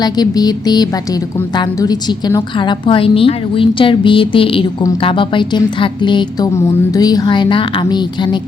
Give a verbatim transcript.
লাগে বিয়েতে, বাট এরকম তান্দুরি চিকেনও খারাপ হয়নি। আর উইন্টার বিয়েতে এরকম কাবাব আইটেম থাকলে তো মন্দই হয় না। আমি এখানে